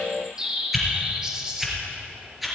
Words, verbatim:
(no speech)